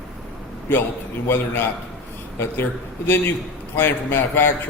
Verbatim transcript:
built and whether or not that they're, then you plan for manufacturing.